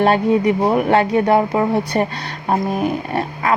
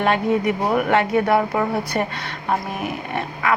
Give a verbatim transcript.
লাগিয়ে দিব। লাগিয়ে দেওয়ার পর হচ্ছে আমি